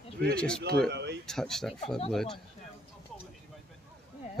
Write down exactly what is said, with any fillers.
If we just touch that floodwood.